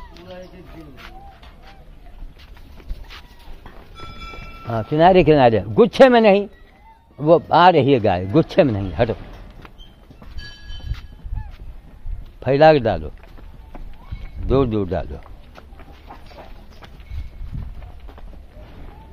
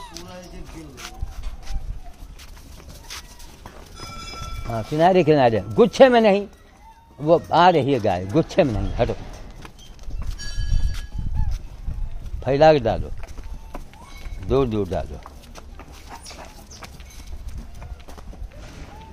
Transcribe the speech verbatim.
हाँ किनारे किनारे, गुच्छे में नहीं, वो आ रही है गाय, गुच्छे में नहीं, हटो, फैला के डालो, दूर दूर डालो।